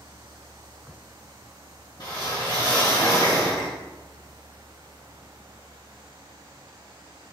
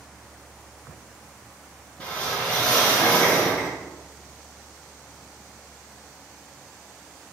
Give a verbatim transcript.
(no speech)